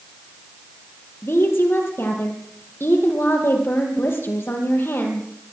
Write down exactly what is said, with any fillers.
These you must gather, even while they burn blisters on your hands.